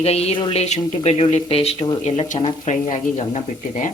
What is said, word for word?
ಈಗ ಈರುಳ್ಳಿ ಶುಂಠಿ ಬೆಳ್ಳುಳ್ಳಿ ಪೇಸ್ಟು ಎಲ್ಲ ಚೆನ್ನಾಗಿ ಫ್ರೈ ಆಗಿ ಗಮನ ಬಿಟ್ಟಿದೆ.